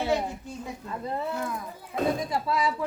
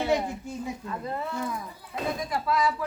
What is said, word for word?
अगं पाया